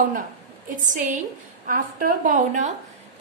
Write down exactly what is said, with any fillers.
Bhavna. It's saying after Bhavna